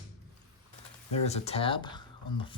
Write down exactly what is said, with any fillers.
There is a tab on the